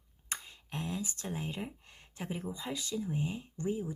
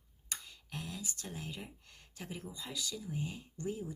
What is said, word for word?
and still later. 자, 그리고 훨씬 후에 we would